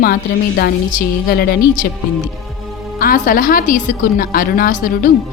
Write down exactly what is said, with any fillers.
మాత్రమే దానిని చేయగలడని చెప్పింది. ఆ సలహా తీసుకున్న అరుణాసురుడు